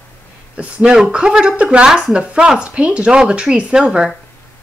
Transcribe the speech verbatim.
The snow covered up the grass and the frost painted all the trees silver.